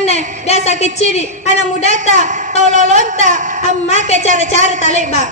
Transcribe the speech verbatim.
biasa keciri, anak muda tak, tololonta, amma ke cara-cara taleba.